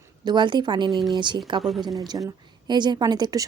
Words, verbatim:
দু বালতি পানি নিয়ে নিয়েছি কাপড় ভেজানোর জন্য। এই যে পানিতে একটু